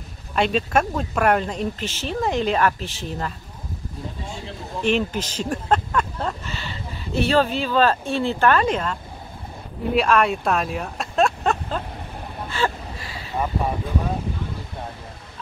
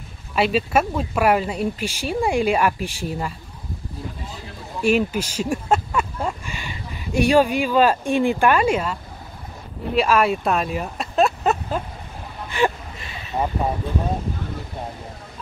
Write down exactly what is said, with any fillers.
Айбек, как будет правильно? Инпищина или апищина? Инпищина. Io vivo in Italia или a Italia? A Padova, in Italia.